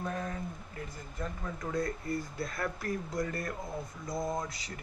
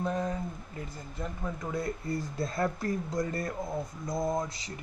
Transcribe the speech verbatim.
Man, ladies and gentlemen, today is the happy birthday of Lord Shri